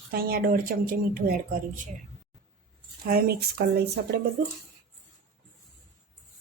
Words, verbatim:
તો અહીંયા દોઢ ચમચી મીઠું એડ કર્યું છે. હવે મિક્સ કરી લઈશું આપણે બધું.